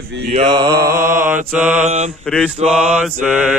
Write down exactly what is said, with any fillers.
viață, Hristoase.